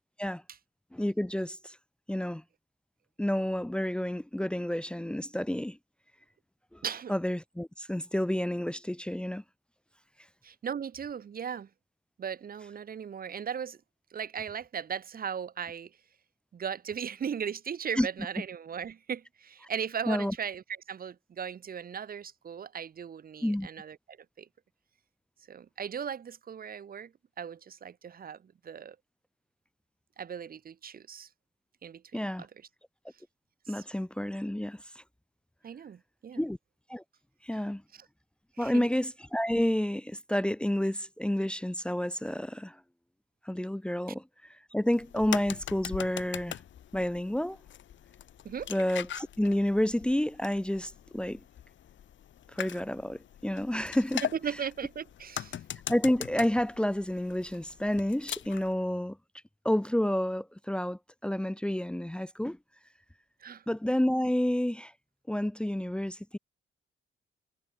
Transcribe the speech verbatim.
Yeah, you could just, you know, know a very going good English and study other things and still be an English teacher, you know? No, me too. Yeah. But no, not anymore. And that was like I like that. That's how I got to be an English teacher, but not anymore. And if I want to No. try, for example, going to another school, I do need Mhm. another kind of paper. So I do like the school where I work. I would just like to have the ability to choose in between Yeah, others. Yes. that's important. Yes. I know. Yeah. Yeah. Well, in my case, I studied English English since I was a, a little girl. I think all my schools were bilingual, Hmm. but in university, I just like forgot about it. You know, I think I had classes in English and Spanish in all all through throughout elementary and high school. But then I went to university